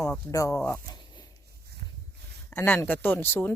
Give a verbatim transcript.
ออกดอกอันนั้นก็ต้นศูนย์